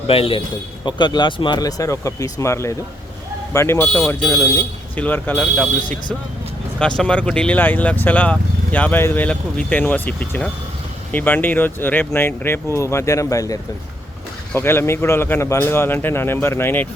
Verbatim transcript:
బయలుదేరుతుంది. ఒక్క గ్లాస్ మారలేదు సార్, ఒక్క పీస్ మారలేదు. బండి మొత్తం ఒరిజినల్ ఉంది, సిల్వర్ కలర్, డబ్ల్యూ సిక్స్. కస్టమర్కు ఢిల్లీలో ఐదు లక్షల యాభై ఐదు వేలకు విత్ ఎన్ఓసి ఇప్పించిన ఈ బండి ఈరోజు రేపు నైట్ రేపు మధ్యాహ్నం బయలుదేరుతుంది. ఒకవేళ మీకు కూడా వాళ్ళకన్నా బండ్లు కావాలంటే నా నెంబర్ నైన్ ఎయిట్